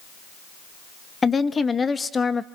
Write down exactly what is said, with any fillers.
And then came another storm of